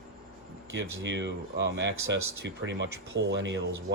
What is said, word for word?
gives you um, access to pretty much pull any of those